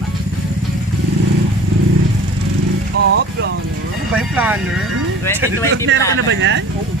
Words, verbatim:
Oo, planner. Ano ba yung planner? twenty twenty planner. Meron ka na ba yan? Oo.